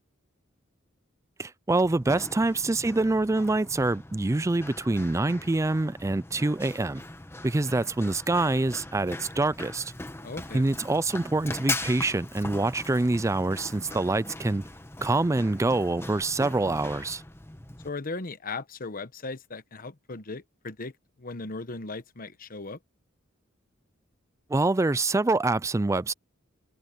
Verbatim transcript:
Well, the best times to see the northern lights are usually between nine p m and two a m because that's when the sky is at its darkest. And Okay. it's also important to be patient and watch during these hours since the lights can come and go over several hours. So are there any apps or websites that can help predict predict when the northern lights might show up? Well, there are several apps and websites